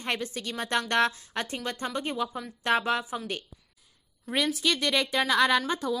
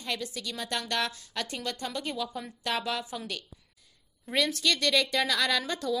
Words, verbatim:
haibasigi matangda athingba thambagi wafam taba fangde. RIMS की director ना आरानबा